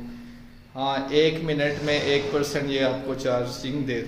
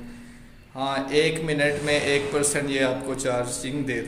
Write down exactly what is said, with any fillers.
हाँ, एक मिनट में एक परसेंट ये आपको चार्जिंग दे